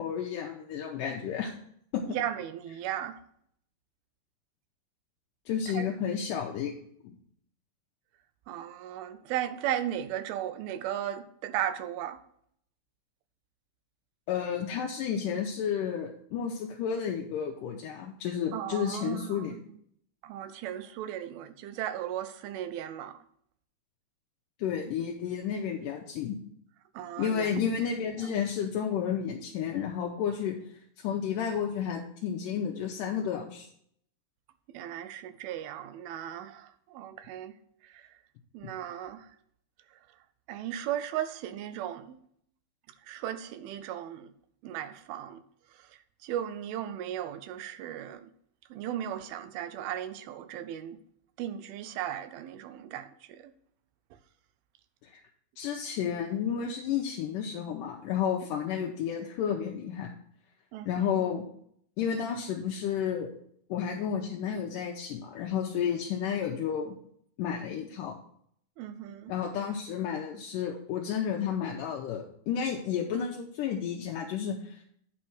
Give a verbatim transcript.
头一样的那种感觉。亚美尼亚，就是一个很小的一个。啊，在在哪个州哪个的大洲啊？呃，它是以前是莫斯科的一个国家，就是就是前苏联。哦，前苏联的一个，就在俄罗斯那边嘛。对，离离那边比较近，啊，因为因为那边之前是中国人免签，然后过去从迪拜过去还挺近的，就三个多小时。原来是这样，那 OK，那哎，说说起那种，说起那种买房，就你有没有就是你有没有想在就阿联酋这边定居下来的那种感觉？之前因为是疫情的时候嘛，然后房价就跌得特别厉害，然嗯哼。后因为当时不是我还跟我前男友在一起嘛，然后所以前男友就买了一套，嗯哼。然后当时买的是我真的觉得他买到的应该也不能说最低价，就是